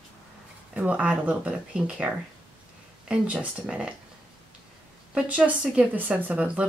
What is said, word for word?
And we'll add a little bit of pink here in just a minute. But just to give the sense of a little